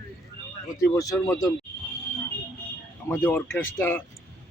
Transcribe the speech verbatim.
প্রতি বছর মতো আমাদের অর্কেস্ট্রা